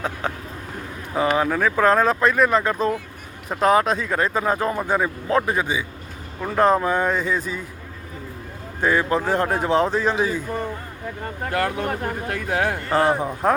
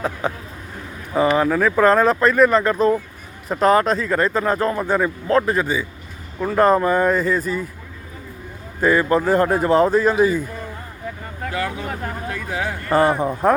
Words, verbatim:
ਹਾਂ ਨਹੀਂ ਪੁਰਾਣੇ ਵਾਲਾ ਪਹਿਲੇ ਲੰਗਰ ਤੋਂ ਸਟਾਰਟ ਅਸੀਂ ਕਰਿਆ ਤਿੰਨਾਂ ਚੌਂ ਬੰਦਿਆਂ ਨੇ ਮੁੱਢ ਜਿੱਦੇ ਕੁੰਡਾ ਮੈਂ ਇਹ ਸੀ ਤੇ ਬੰਦੇ ਸਾਡੇ ਜਵਾਬ ਦੇ ਜਾਂਦੇ ਸੀ। ਹਾਂ ਹਾਂ ਹਾਂ